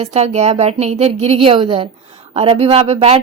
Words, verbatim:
गया बैठने, इधर गिर गया उधर, और अभी वहाँ पे बैठ